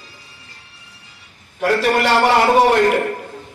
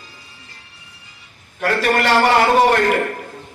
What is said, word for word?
कारण ते म्हणले आम्हाला अनुभव वाईट आहे.